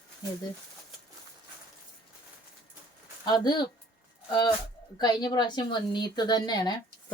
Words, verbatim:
ഇത് അത് കഴിഞ്ഞ പ്രാവശ്യം വന്നീത്ത് തന്നെയാണ്.